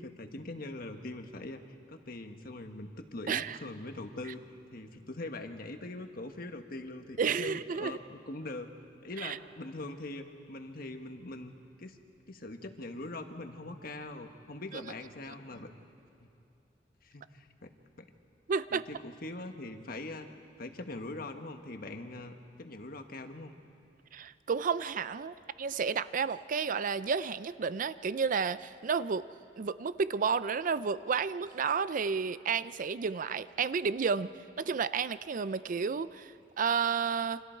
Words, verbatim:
Về tài chính cá nhân là đầu tiên mình phải à, có tiền, xong rồi mình tích lũy, xong rồi mình mới đầu tư. Thì tôi thấy bạn nhảy tới cái bước cổ phiếu đầu tiên luôn thì cũng ờ, cũng được. Ý là bình thường thì mình thì mình mình cái cái sự chấp nhận rủi ro của mình không có cao. Không biết là bạn sao mà bạn, bạn, bạn, bạn chơi cổ phiếu á, thì phải à, phải chấp nhận rủi ro đúng không? Thì bạn à, chấp nhận rủi ro cao đúng không? Cũng không hẳn, An sẽ đặt ra một cái gọi là giới hạn nhất định á, kiểu như là nó vượt vượt mức pickleball rồi đó, nó vượt quá cái mức đó thì An sẽ dừng lại, An biết điểm dừng. Nói chung là An là cái người mà kiểu ờ,